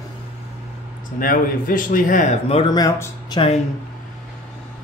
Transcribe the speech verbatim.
So now we officially have motor mounts, chain,